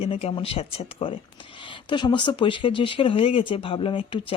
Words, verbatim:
যেন কেমন স্যাঁতস্যাঁত করে। তো সমস্ত পরিষ্কার পরিষ্কার হয়ে গেছে, ভাবলাম একটু